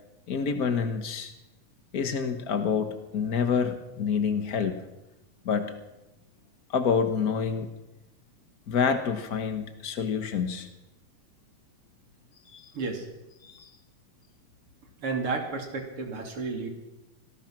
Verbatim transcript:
Independence isn't about never needing help, but about knowing where to find solutions. Yes, and that perspective naturally lead